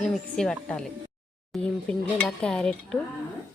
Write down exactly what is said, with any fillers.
Mixie పట్టాలి. బియ్యం పిండిలో ఇలా క్యారెట్